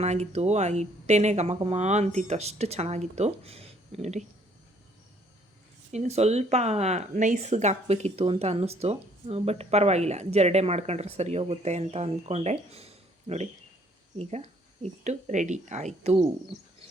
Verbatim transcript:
ಚೆನ್ನಾಗಿತ್ತು. ಆ ಹಿಟ್ಟೇನೆ ಘಮ ಘಮ ಅಂತಿತ್ತು, ಅಷ್ಟು ಚೆನ್ನಾಗಿತ್ತು ನೋಡಿ. ಇನ್ನು ಸ್ವಲ್ಪ ನೈಸ್ಗೆ ಹಾಕಬೇಕಿತ್ತು ಅಂತ ಅನ್ನಿಸ್ತು, ಬಟ್ ಪರವಾಗಿಲ್ಲ, ಜರಡೆ ಮಾಡ್ಕೊಂಡ್ರೆ ಸರಿ ಹೋಗುತ್ತೆ ಅಂತ ಅಂದ್ಕೊಂಡೆ ನೋಡಿ. ಈಗ ಹಿಟ್ಟು ರೆಡಿ ಆಯಿತು.